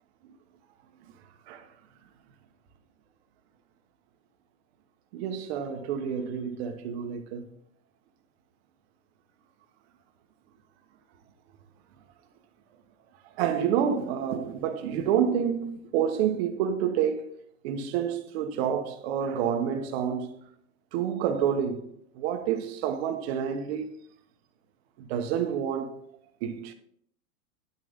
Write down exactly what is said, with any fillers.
Yes, uh, I totally agree with that. You know, like uh, And you know, uh, but you don't think forcing people to take instance through jobs or government sounds too controlling? What if someone genuinely doesn't want it?